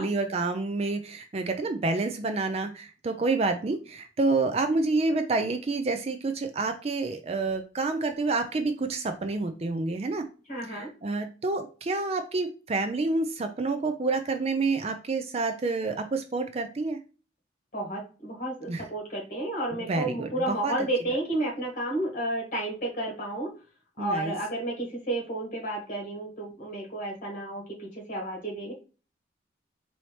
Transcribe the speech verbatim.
और काम में अ, कहते हैं ना बैलेंस बनाना, तो कोई बात नहीं। तो आप मुझे ये बताइए कि जैसे कुछ आपके अ, काम करते हुए आपके भी कुछ सपने होते होंगे, है ना? हाँ, हाँ। अ, तो क्या आपकी फैमिली उन सपनों को पूरा करने में आपके साथ अ, आपको सपोर्ट करती है? बहुत, बहुत सपोर्ट करते हैं और मेरे वेरी को गुड, पूरा बहुत माहौल अच्छी देते हैं बात कि मैं अपना काम अ, टाइम पे कर पाऊँ। है। और नाइस। अगर मैं किसी से फ़ोन पे बात कर रही हूँ, तो मेरे को ऐसा ना हो कि पीछे से आवाज़ें दें।